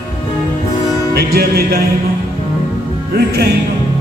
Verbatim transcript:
Media me daima, Recaino.